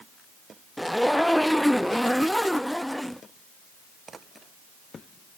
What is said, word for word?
(no speech)